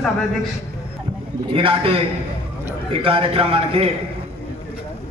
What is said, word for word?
సభాధ్యక్షుడు ఈనాటి ఈ కార్యక్రమానికి